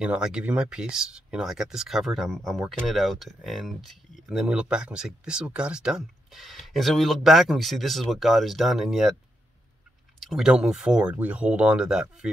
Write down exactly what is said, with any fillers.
you know, I give you my piece, you know, I got this covered, I'm, I'm working it out, and, and then we look back and we say, this is what God has done. And so we look back and we see this is what God has done, and yet we don't move forward. We hold on to that fear.